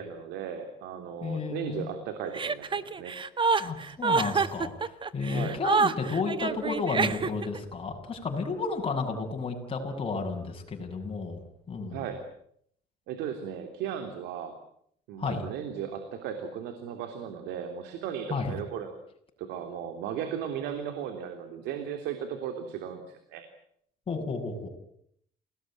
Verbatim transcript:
なので、あの年中あったかいところですね。そうなんですか。えー、ケアンズってどういったところが見どころですか？確かメルボルンかなんか僕も行ったことはあるんですけれども、うん、はい。えっとですね、キアンズは、まずはい、年中あったかい常夏の場所なので、もうシドニーとかはい。メルボルンとかはもう真逆の南の方にあるので、全然そういったところと違うんですよね。ほうほうほうほう。